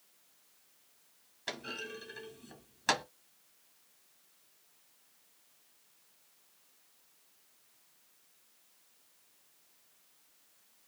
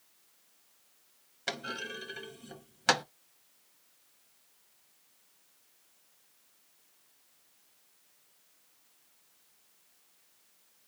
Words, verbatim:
(no speech)